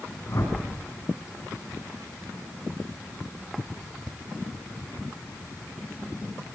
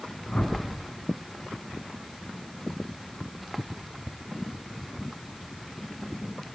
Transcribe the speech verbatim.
(no speech)